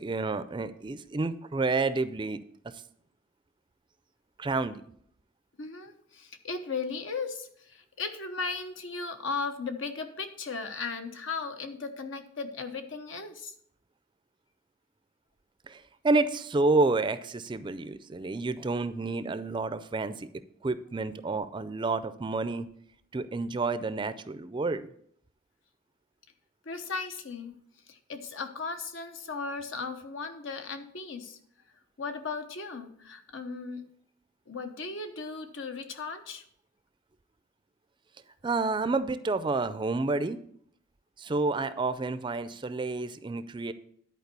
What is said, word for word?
you know, uh, is incredibly uh, grounding. Mhm. It really is. It reminds you of the bigger picture and how interconnected everything is. And it's so accessible usually. You don't need a lot of fancy equipment or a lot of money to enjoy the natural world. Precisely. It's a constant source of wonder and peace. What about you? Um, what do you do to recharge? Uh, I'm a bit of a homebody, so I often find solace in creating